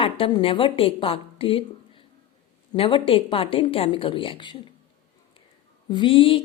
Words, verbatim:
atom never take part in never take part in chemical reaction. We